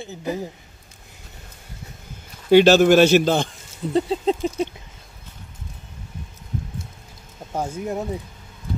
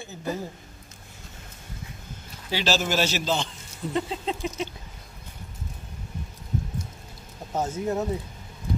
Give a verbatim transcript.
एडा तू मेरा शिंदा ताजी करा दे।